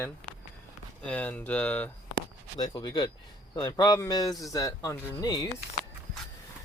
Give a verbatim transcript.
and uh, life will be good. The only problem is, is that underneath